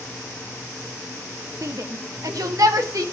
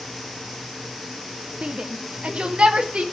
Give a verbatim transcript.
Feeding, and you'll never see